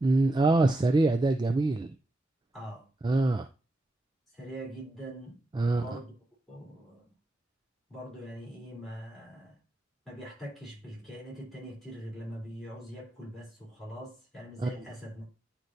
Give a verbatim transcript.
مم، اه السريع ده جميل. اه، اه. سريع جدا. اه. برضو برضو يعني ايه، ما ما بيحتكش بالكائنات التانية كتير غير لما بيعوز ياكل بس وخلاص، يعني مش زي اه. الاسد.